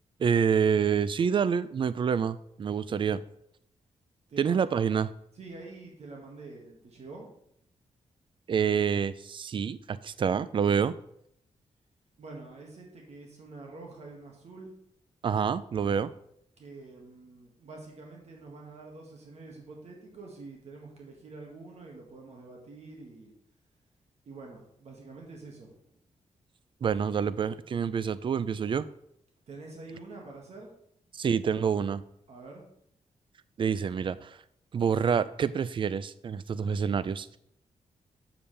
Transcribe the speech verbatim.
Eh, sí, dale, no hay problema, me gustaría. Te ¿Tienes la mandé. página? Sí, ahí te la mandé. ¿Te llegó? Eh, sí, aquí está, lo veo. Bueno, es este que es una roja y una azul, Ajá, lo veo. que mm, básicamente nos van a dar dos escenarios hipotéticos y tenemos que elegir alguno y lo podemos debatir y, y bueno, básicamente es eso. Bueno, dale, pues. ¿Quién empieza tú? ¿Empiezo yo? ¿Tenés ahí una para hacer? Sí, tengo una. A ver. Dice, mira, borrar, ¿qué prefieres en estos dos escenarios?